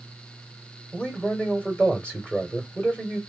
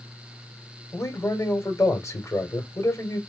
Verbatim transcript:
Avoid running over dogs, Hoopdriver. Whatever you